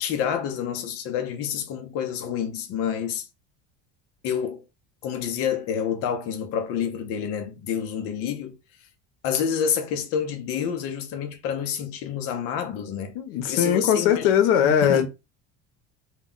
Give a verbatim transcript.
tiradas da nossa sociedade, vistas como coisas ruins, mas eu, como dizia é, o Dawkins no próprio livro dele, né, Deus, um Delírio, às vezes essa questão de Deus é justamente para nos sentirmos amados, né? Porque se Sim, com você certeza. É,